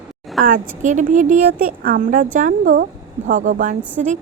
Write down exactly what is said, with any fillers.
আজকের ভিডিওতে আমরা জানব ভগবান শ্রী